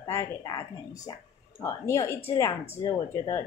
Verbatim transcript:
大概给大家看一下。哦，你有一只两只，我觉得